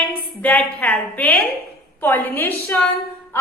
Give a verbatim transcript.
that help in pollination.